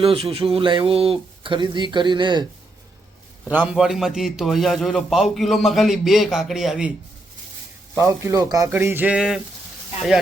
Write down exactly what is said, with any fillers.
શું શું લાવ્યો ખરીદી કરીને રામવાડીમાંથી. તો અહીંયા જોઈ લો, પાવ કિલોમાં ખાલી બે કાકડી આવી. પાવ કિલો કાકડી છે. અહીંયા